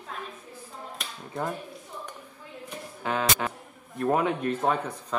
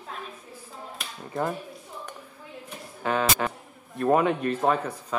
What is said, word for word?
There we go. Uh, you want to use like a